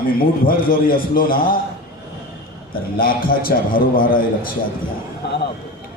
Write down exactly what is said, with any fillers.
आम्ही मूठभर जरी असलो ना तर लाखाच्या भारोभार आहे, लक्षात घ्या।